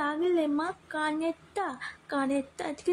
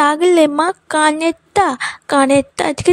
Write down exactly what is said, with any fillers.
Tagalema Canetta Canetta